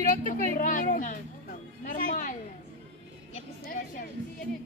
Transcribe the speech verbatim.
Вперед такой, нормально. Я представляю.